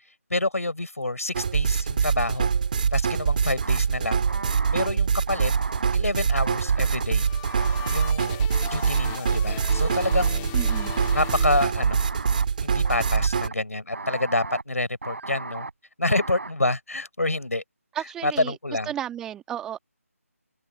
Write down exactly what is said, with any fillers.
Pero kayo before, six days trabaho, ta's ginawang five days na lang. Pero yung kapalit, eleven hours everyday yung duty ninyo, di ba? So talagang Mm. napaka ano, hindi patas ng ganyan at talaga dapat nire-report yan, 'no? Na-report mo ba or hindi? Matanong Actually, ko lang. gusto namin, oo.